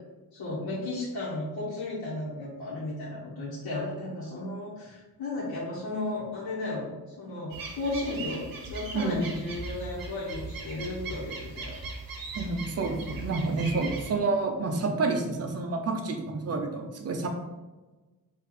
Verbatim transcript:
そう、メキシカンのコツみたいなのがやっぱあるみたいなことを言ってて、あとやっぱその、なんだっけ、やっぱその、あれだよ、その、香辛料がかなうん。り重要な役割をしているとは言ってたよ。うん、そう、なんかね、そう、その、まあ、さっぱりしてさ、その、まあ、パクチーとかもそうだけど、すごいさっ